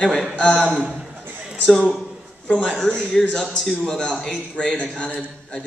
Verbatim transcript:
Anyway, um, so from my early years up to about eighth grade, I kind of I did